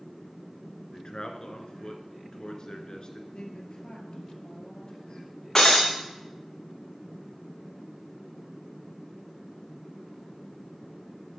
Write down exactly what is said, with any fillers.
They traveled on foot towards their destiny. They've been trapped into our lives.